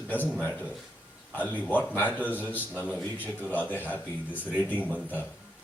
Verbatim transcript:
It doesn't matter. Ali, what matters is, Nana Veekshakur, are they happy? This rating banta.